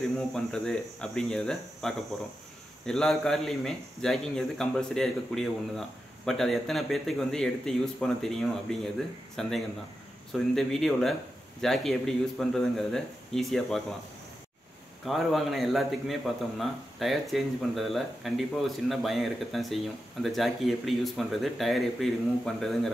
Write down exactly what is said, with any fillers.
Remove பண்ணுறது அப்படிங்கிறத பார்க்க போகிறோம். எல்லா கார்லேயுமே ஜாக்கிங்கிறது கம்பல்சரியாக இருக்கக்கூடிய ஒன்று தான். பட் அது எத்தனை பேர்த்துக்கு வந்து எடுத்து யூஸ் பண்ண தெரியும் அப்படிங்கிறது சந்தேகம் தான். ஸோ இந்த வீடியோவில் ஜாக்கி எப்படி யூஸ் பண்ணுறதுங்கிறத ஈஸியாக பார்க்கலாம். கார் வாங்கின எல்லாத்துக்குமே பார்த்தோம்னா டயர் சேஞ்ச் பண்ணுறதுல கண்டிப்பாக ஒரு சின்ன பயம் இருக்கத்தான் செய்யும். அந்த ஜாக்கி எப்படி யூஸ் பண்ணுறது, டயர் எப்படி ரிமூவ் பண்ணுறதுங்கிற